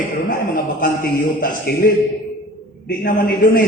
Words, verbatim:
Pero na mga bakanting yuta sa kilid. Di naman i-donate.